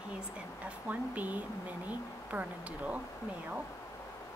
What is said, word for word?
He's an F one B Mini Bernedoodle male.